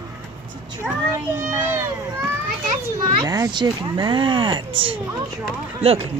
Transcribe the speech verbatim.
It's a drawing mat. That's magic mat. Look.